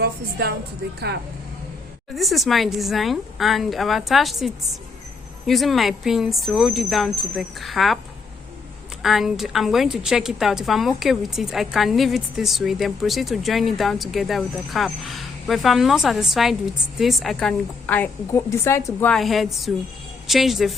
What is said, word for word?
ruffles down to the cap. This is my design, and I've attached it using my pins to hold it down to the cap, and I'm going to check it out. If I'm okay with it, I can leave it this way, then proceed to join it down together with the cap. But if I'm not satisfied with this, I can I go decide to go ahead to change the